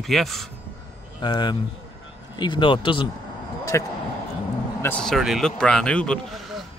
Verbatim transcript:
P F, um, even though it doesn't necessarily look brand new, but